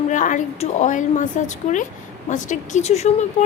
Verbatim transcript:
আমরা আরেকটু oil massage করে মাছটা কিছু সময় পর